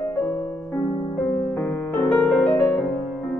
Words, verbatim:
(no speech)